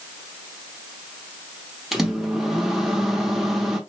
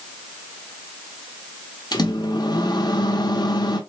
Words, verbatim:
(no speech)